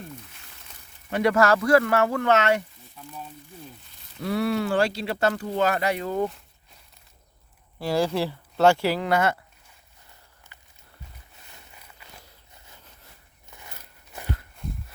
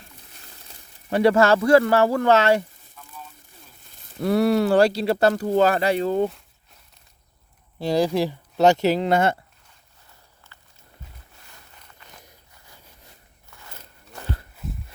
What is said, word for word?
มันจะพาเพื่อนมาวุ่นวายอืมเอาไว้กินกับตำถั่วได้อยู่นี่เลยพี่ปลาเค็งนะฮะ